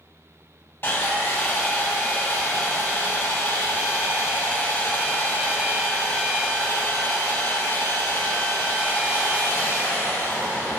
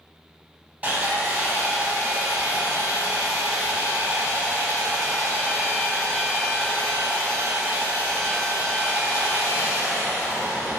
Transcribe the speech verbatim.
(no speech)